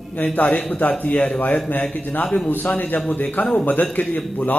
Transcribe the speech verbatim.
तारीख बताती है, रिवायत में है कि जनाब मूसा ने जब वो देखा ना, वो मदद के लिए बुला